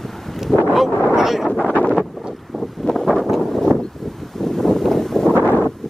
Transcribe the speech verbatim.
Oh, right.